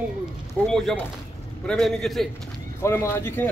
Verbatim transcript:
بومو جماعة برای میگه خانم عادی کنه